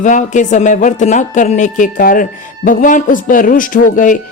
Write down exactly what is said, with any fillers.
विवाह के समय व्रत न करने के कारण भगवान उस पर रुष्ट हो गए।